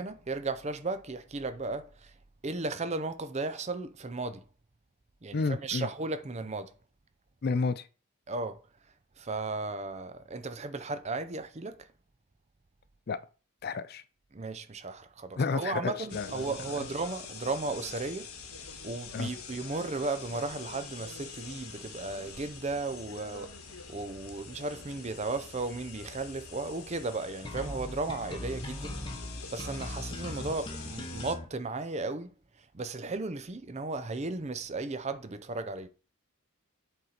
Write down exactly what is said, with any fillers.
هنا يرجع فلاش باك يحكي لك بقى ايه اللي خلى الموقف ده يحصل في الماضي، يعني فاهم، امم امم يشرحه لك من الماضي. من الماضي. اه فانت بتحب الحرق عادي احكي لك؟ لا تحرقش. ماشي مش هحرق لا خلاص. ما هو تحرقش، عامة لا لا هو هو لا. دراما دراما أسرية، اه وبيمر بقى بمراحل لحد ما الست دي بتبقى جدة و... ومش عارف مين بيتوفى ومين بيخلف و... وكده بقى، يعني فاهم، هو دراما عائلية جدا. بس انا حسيت ان الموضوع مط معايا قوي، بس الحلو اللي فيه ان هو هيلمس اي حد بيتفرج عليه.